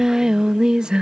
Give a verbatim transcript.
I only